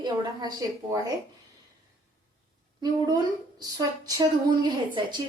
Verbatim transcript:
एवढा हा शेपू आहे. निवडून स्वच्छ धुवून घ्यायचा.